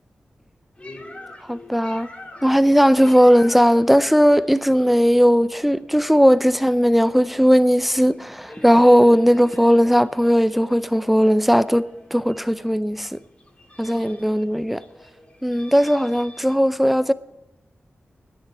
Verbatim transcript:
好吧，我还挺想去佛罗伦萨的，但是一直没有去。就是我之前每年会去威尼斯，然后我那个佛罗伦萨朋友也就会从佛罗伦萨坐坐火车去威尼斯，好像也没有那么远。嗯，但是好像之后说要在